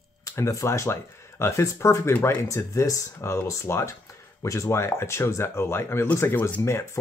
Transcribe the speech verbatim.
And the flashlight uh, fits perfectly right into this uh, little slot, which is why I chose that Olight. I mean, it looks like it was meant for